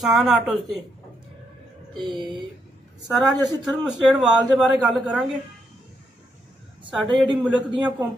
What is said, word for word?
किसान आटो से सर अज असीं थर्मोस्टेट वाल के बारे गल करांगे। साडे जिहड़ी मुल्क दीयां